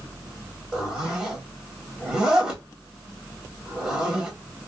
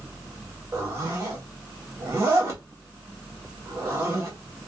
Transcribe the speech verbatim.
(no speech)